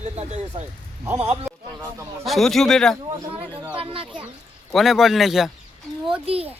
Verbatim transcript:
શું થયું બેટા? કોને પાડી નાખ્યા? મોદી